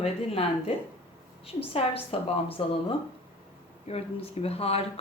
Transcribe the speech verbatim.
Ve dinlendi. Şimdi servis tabağımıza alalım. Gördüğünüz gibi harika